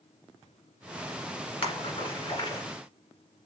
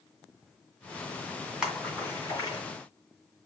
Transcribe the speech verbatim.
(no speech)